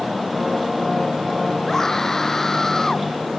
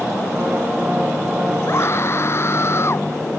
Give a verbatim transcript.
(no speech)